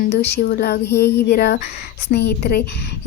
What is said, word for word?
ಒಂದು ಶಿವಲಾಗ್. ಹೇಗಿದ್ದೀರಾ ಸ್ನೇಹಿತರೆ?